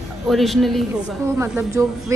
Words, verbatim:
originally होगा, मतलब जो